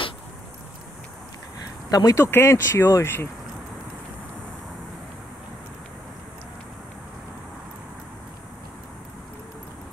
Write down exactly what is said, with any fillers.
Tá muito quente hoje.